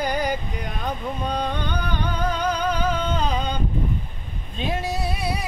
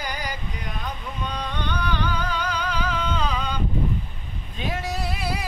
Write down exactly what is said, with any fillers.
क्या घुमा